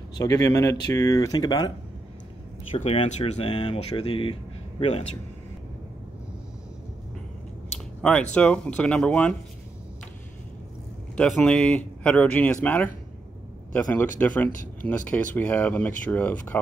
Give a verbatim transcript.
So I'll give you a minute to think about it. Circle your answers and we'll share the real answer. All right, so let's look at number one. Definitely heterogeneous matter. Definitely looks different. In this case, we have a mixture of copper